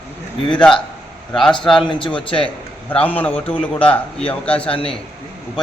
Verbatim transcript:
వివిధ రాష్ట్రాల నుంచి వచ్చే బ్రాహ్మణ వటువులు కూడా ఈ అవకాశాన్ని ఉపయోగించుకుంటారు.